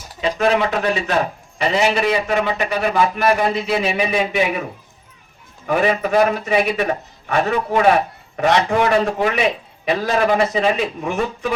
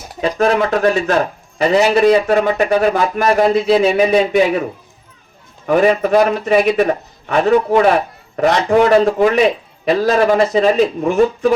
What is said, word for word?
ಎತ್ತರ ಮಟ್ಟದಲ್ಲಿದ್ದಾರೆ. ಅದ ಹೆಂಗ್ರಿ ಎತ್ತರ ಮಟ್ಟಕ್ಕಾದ್ರೆ ಮಹಾತ್ಮ ಗಾಂಧೀಜಿ ಏನ್ ಎಮ್ ಎಲ್ ಎಂ ಪಿ ಆಗಿರು, ಅವರೇನ್ ಪ್ರಧಾನಮಂತ್ರಿ ಆಗಿದ್ದಿಲ್ಲ. ಆದ್ರೂ ಕೂಡ ರಾಠೋಡ್ ಅಂದ ಕೂಡಲೇ ಎಲ್ಲರ ಮನಸ್ಸಿನಲ್ಲಿ ಮೃದುತ್ವ